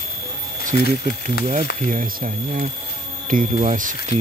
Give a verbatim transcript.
Ciri kedua biasanya di ruas di